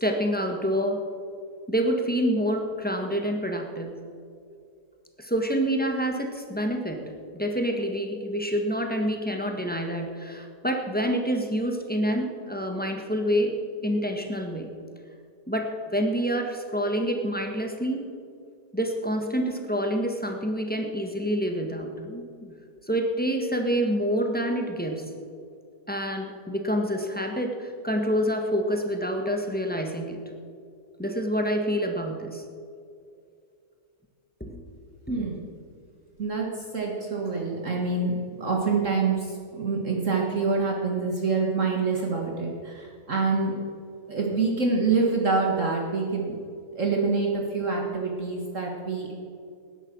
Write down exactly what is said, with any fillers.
stepping outdoor, they would feel more grounded and productive. Social media has its benefit. Definitely, we, we should not and we cannot deny that. But when it is used in an uh, mindful way, intentional way. But when we are scrolling it mindlessly, this constant scrolling is something we can easily live without. So it takes away more than it gives and becomes this habit, controls our focus without us realizing it. This is what I feel about this. Hmm. That's said so well. I mean, oftentimes, mm, exactly what happens is we are mindless about it. And if we can live without that, we can eliminate a few activities that we